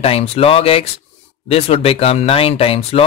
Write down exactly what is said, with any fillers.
times log x. This would become nine times log